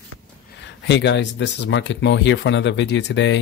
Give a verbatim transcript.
Hey guys, this is Market Mo here for another video today.